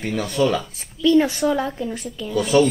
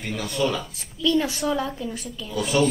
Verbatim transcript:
Spinozola. Spinozola, que no sé qué es.